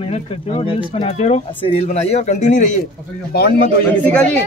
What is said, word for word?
मेहनत करते रहो, रील्स बनाते रहो, ऐसे रील बनाइए और कंटिन्यू रहिए, बॉन्ड मत होइए किसी का जी।